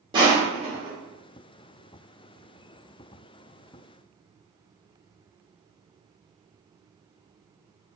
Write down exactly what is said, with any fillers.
(no speech)